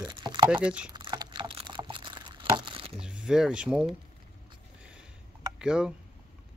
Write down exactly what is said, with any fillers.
The package is very small. Go.